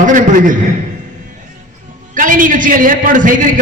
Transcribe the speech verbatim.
நகரின் பகுதியில் கலை நிகழ்ச்சிகள் ஏற்பாடு செய்திருக்க